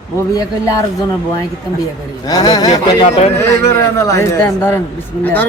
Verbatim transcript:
ও বিয়ে করলে আর জনের বউ আমি কিতাম বিয়ে করি। হ্যাঁ হ্যাঁ বিসমিল্লাহ।